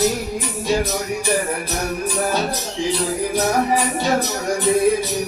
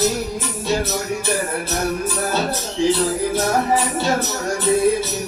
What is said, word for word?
ಹಿಂಗ ನೋಡಿದರ ನನ್ನ ತಿರುಳಿನ ಹ್ಯಾಂಗ ನೋಡದೆ